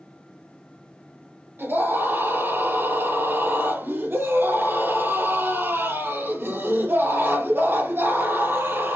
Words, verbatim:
(no speech)